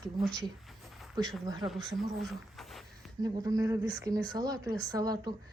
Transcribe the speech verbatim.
вночі пише два градуси морозу. Не буду ні редиски, ні салату. Я з салату